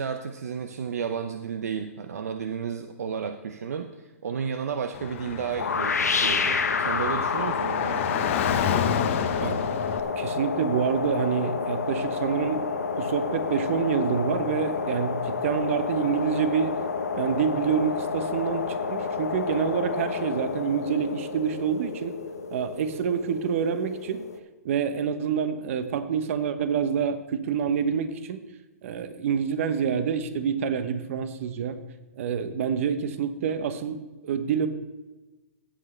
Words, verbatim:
artık sizin için bir yabancı dil değil. Hani ana diliniz olarak düşünün. Onun yanına başka bir dil daha ekliyorsunuz. Sen böyle düşünüyor musun? Kesinlikle. Bu arada hani yaklaşık sanırım bu sohbet beş on yıldır var ve yani ciddi anlamda artık İngilizce bir yani dil biliyorum kıstasından çıkmış. Çünkü genel olarak her şey zaten İngilizceyle içli dışlı olduğu için ekstra bir kültürü öğrenmek için ve en azından farklı insanlarla biraz daha kültürünü anlayabilmek için İngilizceden ziyade işte bir İtalyanca, bir Fransızca bence kesinlikle asıl dil